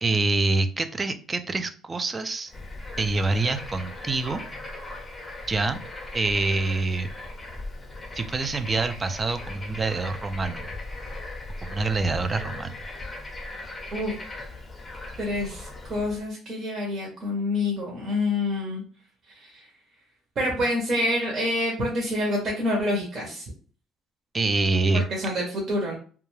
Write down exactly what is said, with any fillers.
Eh, ¿qué tres, qué tres cosas te llevarías contigo ya eh, si fueses enviado al pasado como un gladiador romano o como una gladiadora romana? Uf, tres cosas que llevaría conmigo. Mm, pero pueden ser, eh, por decir algo, tecnológicas, Eh, porque son del futuro.